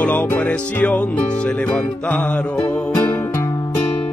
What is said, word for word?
La opresión se levantaron.